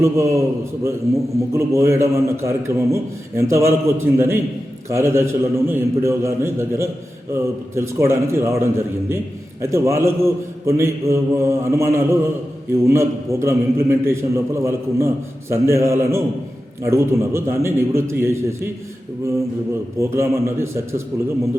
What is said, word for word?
ముగ్గులు పోయడం అన్న కార్యక్రమము ఎంతవరకు వచ్చిందని కార్యదర్శులను ఎంపీడీఓ గారిని దగ్గర తెలుసుకోవడానికి రావడం జరిగింది. అయితే వాళ్ళకు కొన్ని అనుమానాలు ఈ ఉన్న ప్రోగ్రామ్ ఇంప్లిమెంటేషన్ లోపల వాళ్ళకు ఉన్న సందేహాలను అడుగుతున్నారు. దాన్ని నివృత్తి చేసేసి ప్రోగ్రామ్ అన్నది సక్సెస్ఫుల్గా ముందు